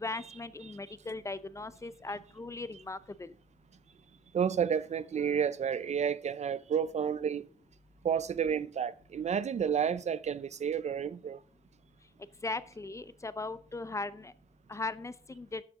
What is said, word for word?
advancement in medical diagnosis are truly remarkable. Those are definitely areas where A I can have a profoundly positive impact. Imagine the lives that can be saved or improved. Exactly, it's about uh, harn- harnessing that